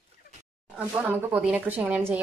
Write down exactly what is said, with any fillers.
അപ്പോൾ നമുക്ക് പുതിന കൃഷി എങ്ങനെയാണ് ചെയ്യുക